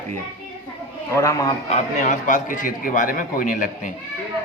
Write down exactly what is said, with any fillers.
और हम आप अपने आसपास के क्षेत्र के बारे में खोजने लगते हैं।